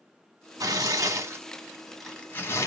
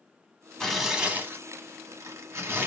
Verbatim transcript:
(no speech)